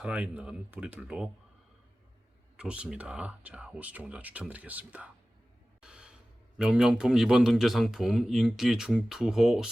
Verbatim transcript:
살아있는 뿌리들도 좋습니다. 자, 우수종자 추천드리겠습니다. 명명품 이 번 등재 상품 인기 중투호